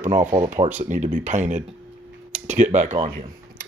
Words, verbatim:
off all the parts that need to be painted to get back on here.